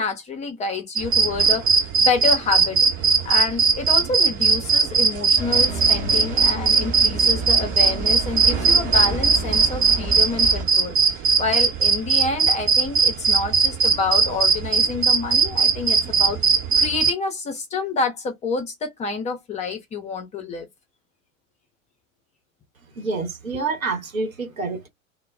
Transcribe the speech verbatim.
naturally guides you toward a better habit, and it also reduces emotional spending and increases the awareness and gives you a balanced sense of freedom and control. While in the end, I think it's not just about organizing the money, I think it's about creating a system that supports the kind of life you want to live. Yes, you are absolutely correct.